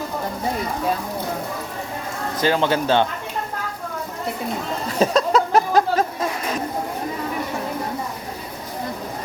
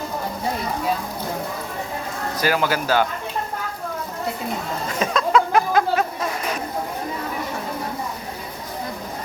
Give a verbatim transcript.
Ganda eh, kaya mura. Sino maganda? Magtitingin ba?